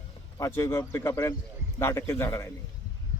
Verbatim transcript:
पाचव्या पिकापर्यंत दहा टक्के झाडं राहिली.